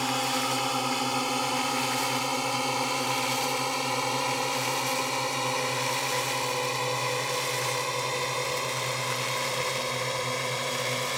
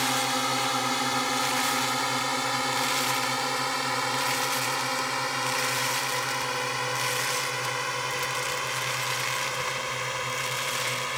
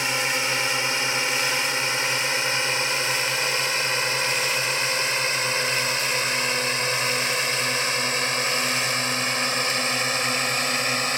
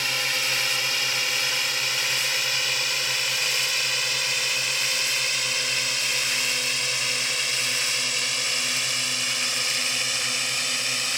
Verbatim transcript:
(no speech)